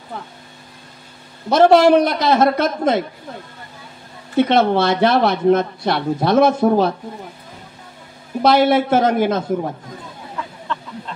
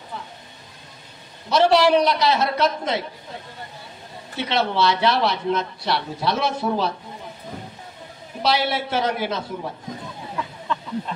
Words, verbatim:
बरोबर म्हणला काय हरकत नाही. तिकडं वाजा वाजनात चालू झालवा सुरुवात. बाईला तरण येणार सुरुवात.